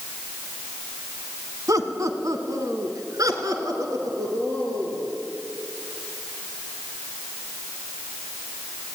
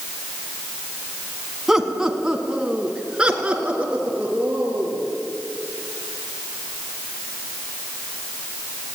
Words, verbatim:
(no speech)